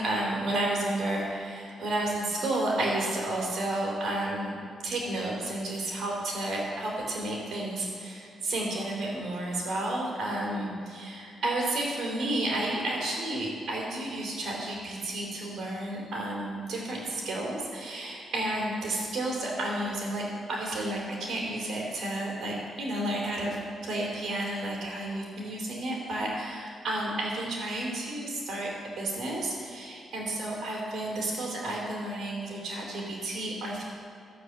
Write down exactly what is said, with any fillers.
Um, when I was younger, when I was in school, I used to also um, take notes and just help to help it to make things sink in a bit more as well. Um, I would say for me, I actually I do use ChatGPT to learn um, different skills, and the skills that I'm using, like obviously, like I can't use it to like you know learn how to play a piano like how you've been using it, but um, I've been trying to start a business, and so I've been the skills that I've been learning through ChatGPT are